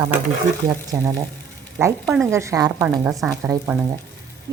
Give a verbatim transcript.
நம்ம விஜி கேப் சேனலை லைக் பண்ணுங்கள், ஷேர் பண்ணுங்கள், சப்ஸ்கிரைப் பண்ணுங்கள்.